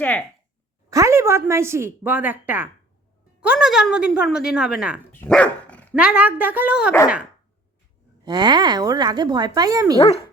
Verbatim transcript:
খালি বদমাইশি, বদ একটা। কোনো জন্মদিন ফন্মদিন হবে না, না রাগ দেখালেও হবে না। হ্যাঁ, ওর রাগে ভয় পাই আমি।